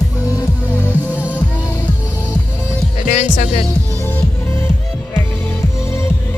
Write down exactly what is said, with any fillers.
They're doing so good.